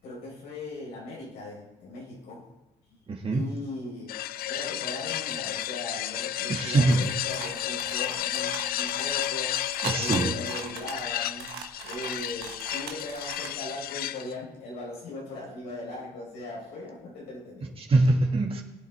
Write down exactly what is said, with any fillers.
creo que fue el América de, de México, Ujú. y era literal, o sea, los, los jugadores con, con sudor in- impreso, Sí, eh, me gritaban, eh, si le pegaban cerca al arco y podían, el balón se iba por arriba del arco, o sea, fue bastante entretenido.